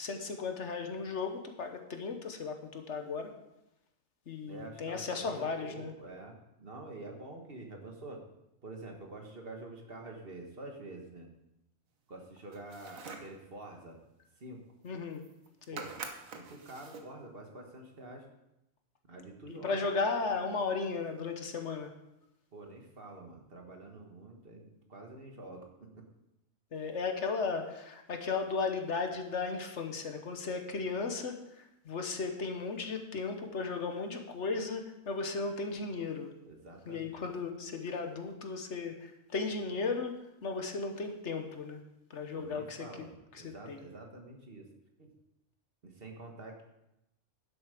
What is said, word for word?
cento e cinquenta reais no jogo, tu paga trinta, sei lá quanto tá agora, e é, tem acesso a vários, né? É, não, e é bom que, já pensou? Por exemplo, eu gosto de jogar jogo de carro às vezes, só às vezes, né? Gosto de jogar aquele Forza cinco. Uhum, sim. Muito caro, Forza, quase quatrocentos reais. Ali tu joga. Pra jogar uma horinha, né, durante a semana. Pô, nem fala, mano. Trabalhando muito, quase nem joga. É, é aquela, aquela dualidade da infância, né? Quando você é criança, você tem um monte de tempo pra jogar um monte de coisa, mas você não tem dinheiro. Exatamente. E aí quando você vira adulto, você tem dinheiro, mas você não tem tempo, né? Pra jogar nem o que fala. você, que você Exato, tem. Exatamente isso. E sem contar que